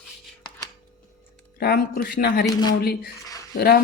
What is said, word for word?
Ramakrishna Hari Mauli Ram